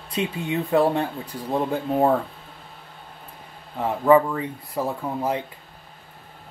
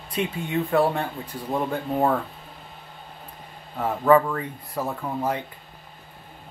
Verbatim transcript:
T P U filament, which is a little bit more uh, rubbery, silicone-like.